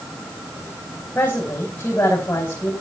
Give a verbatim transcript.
Presently, two butterflies flew